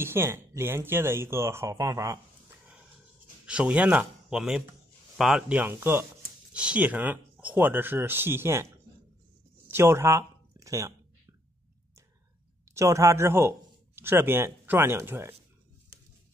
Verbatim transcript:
线连接的一个好方法。首先呢，我们把两个细绳或者是细线交叉，这样交叉之后，这边转两圈，